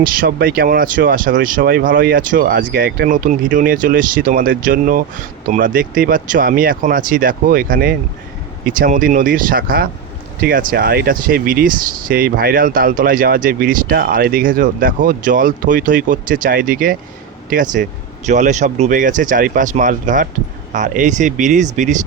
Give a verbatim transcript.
সবাই কেমন আছো? আশা করি সবাই ভালোই আছো। আজকে একটা নতুন ভিডিও নিয়ে চলে এসেছি তোমাদের জন্য। তোমরা দেখতেই পাচ্ছ আমি এখন আছি, দেখো এখানে ইছামতি নদীর শাখা, ঠিক আছে। আর এটা সেই ব্রিজ, সেই ভাইরাল তালতলায় যাওয়ার যে ব্রিজটা। আর এদিকে দেখো জল থই থই করছে চারিদিকে, ঠিক আছে। জলে সব ডুবে গেছে চারিপাশ মাঠঘাট। আর এই সেই ব্রিজ ব্রিজ